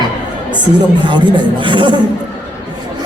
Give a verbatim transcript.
ซื้อรองเท้าที่ไหนมา